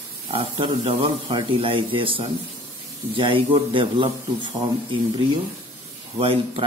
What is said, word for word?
After double fertilization, zygote develop to form embryo, while